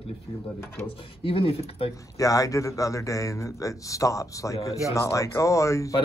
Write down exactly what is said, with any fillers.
feel that it goes, even if it like yeah I did it the other day and it, it stops like yeah, it's yeah, not it like oh I